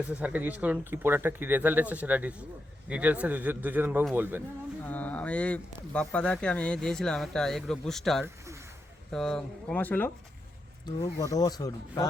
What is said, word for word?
স্যারকে জিজ্ঞেস করুন কি প্রোডাক্টটা কি রেজাল্ট এসেছে সেটা ডিটেলসে দুজনবাবু বলবেন। আমি এই বাপ্পাদাকে আমি দিয়েছিলাম একটা এগ্রো বুস্টার, তো কমাস হলো গত বছর